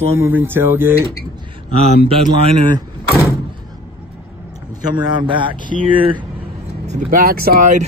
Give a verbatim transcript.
Slow moving tailgate, um, bed liner. We come around back here to the back side.